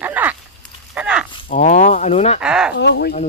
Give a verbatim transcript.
นั่นน่ะนั่นน่ะอ๋ออันนู้นน่ะเออ